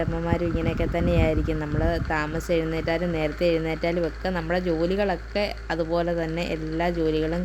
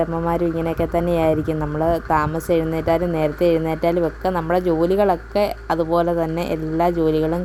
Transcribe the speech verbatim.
അമ്മമാരും ഇങ്ങനെയൊക്കെ തന്നെയായിരിക്കും. നമ്മൾ താമസം എഴുന്നേറ്റാലും നേരത്തെ എഴുന്നേറ്റാലും ഒക്കെ നമ്മുടെ ജോലികളൊക്കെ അതുപോലെ തന്നെ എല്ലാ ജോലികളും